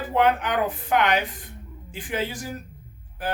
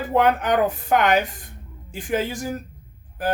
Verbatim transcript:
one out of five if you are using